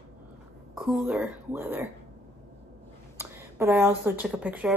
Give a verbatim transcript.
cooler weather. But I also took a picture